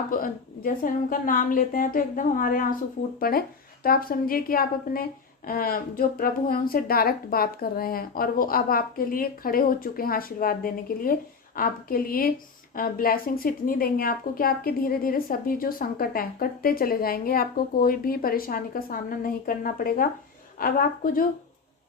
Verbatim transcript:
आप जैसे उनका नाम लेते हैं तो एकदम हमारे आंसू फूट पड़े, तो आप समझिए कि आप अपने जो प्रभु हैं उनसे डायरेक्ट बात कर रहे हैं और वो अब आपके लिए खड़े हो चुके हैं आशीर्वाद देने के लिए। आपके लिए ब्लेसिंग्स इतनी देंगे आपको कि आपके धीरे धीरे सभी जो संकट हैं कटते चले जाएंगे, आपको कोई भी परेशानी का सामना नहीं करना पड़ेगा। अब आपको जो